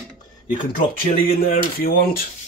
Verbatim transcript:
You can drop chilli in there if you want.